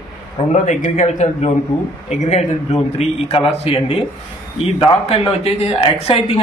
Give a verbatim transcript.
రెండోది agriculture zone two, agriculture zone three. ఈ colours ఇవ్వండి. ఈ డార్క్ కలర్ వచ్చేసి ఎక్సైటింగ్